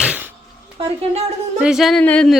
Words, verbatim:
റിഷാൻ എന്നെ